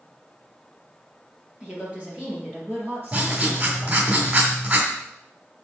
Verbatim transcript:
He looked as if he needed a good hot sack when he came back.